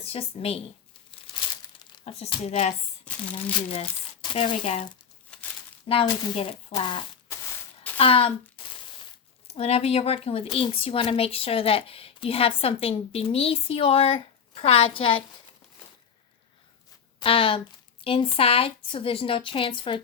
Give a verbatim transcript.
It's just me. I'll just do this and then do this. There we go. Now we can get it flat. Um, whenever you're working with inks, you want to make sure that you have something beneath your project um, inside, so there's no transfer